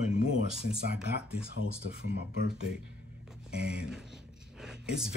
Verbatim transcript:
and more since I got this holster for my birthday, and it's